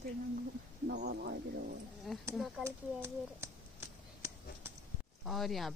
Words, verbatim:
और यहाँ